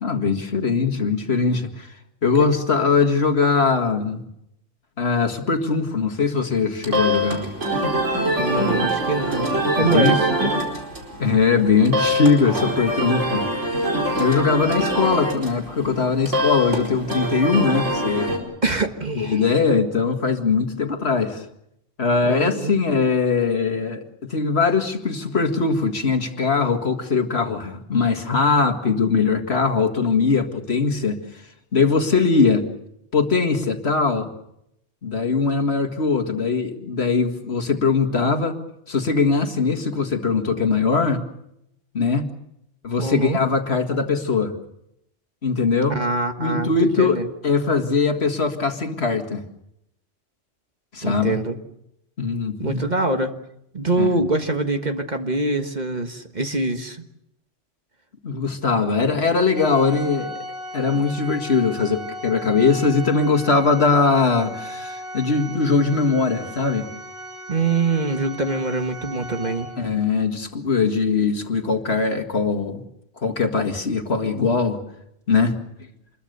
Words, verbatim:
Ah, bem diferente, bem diferente. Eu Que- gostava de jogar é, Super Trunfo, não sei se você chegou a jogar. Não, acho que não. Como é? Bem, é bem antigo esse Super Trunfo. Eu jogava na escola, na época que eu tava na escola. Hoje eu tenho trinta e um, né? Pra você ter ideia, então faz muito tempo atrás. Ah, é assim, é... teve vários tipos de super trunfo. Tinha de carro, qual que seria o carro mais rápido, o melhor carro, autonomia, potência. Daí você lia, potência, tal. Daí um era maior que o outro. Daí, daí você perguntava, se você ganhasse nesse que você perguntou que é maior, né? Você Uhum. ganhava a carta da pessoa, entendeu? O Ah, tô intuito entendendo. é fazer a pessoa ficar sem carta, sabe? Entendo. Muito Uhum. da hora. Tu É. gostava de quebra-cabeças, esses. Gostava, era, era legal, era, era muito divertido fazer quebra-cabeças e também gostava da, de, do jogo de memória, sabe? Hum, jogo da memória é muito bom também. É, de, desco- de descobrir qual, car, qual, qual que é parecido, qual é igual, né?